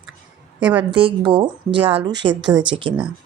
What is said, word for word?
এবার দেখব যে আলু সেদ্ধ হয়েছে কিনা।